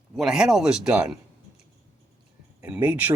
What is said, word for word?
when I had all this done and made sure